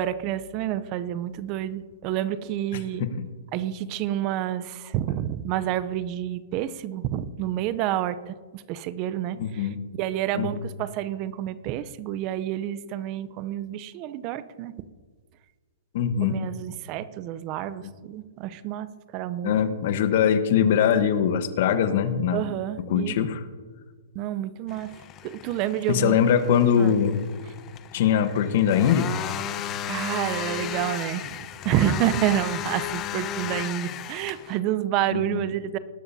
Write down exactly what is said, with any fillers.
Eu era criança também, me fazia muito doido. Eu lembro que a gente tinha umas, umas árvores de pêssego no meio da horta, os pessegueiros, né? Uhum. E ali era bom porque os passarinhos vêm comer pêssego e aí eles também comem os bichinhos ali da horta, né? Uhum. Comem os insetos, as larvas, tudo. Acho massa, os caramujos. É, ajuda a equilibrar ali as pragas, né? Na, uhum. No cultivo. E... Não, muito massa. Tu, tu lembra de algum... Você lembra quando ah. tinha porquinho da Índia? Ah, era legal, né? Era massa, os porquinhos da Índia. Fazia uns barulhos, mas eles